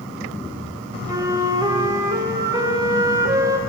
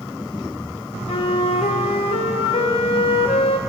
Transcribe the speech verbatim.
(no speech)